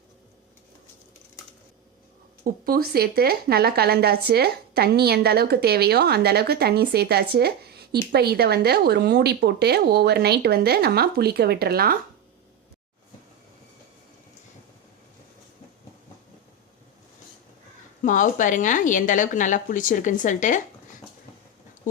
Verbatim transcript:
உப்பு சேர்த்து நல்லா கலந்தாச்சு. தண்ணி எந்த அளவுக்கு தேவையோ அந்த அளவுக்கு தண்ணி சேர்த்தாச்சு. இப்போ இதை வந்து ஒரு மூடி போட்டு ஓவர் நைட் வந்து நம்ம புளிக்க விட்டுறலாம். மாவு பாருங்கள் எந்த அளவுக்கு நல்லா புளிச்சிருக்குன்னு சொல்லிட்டு.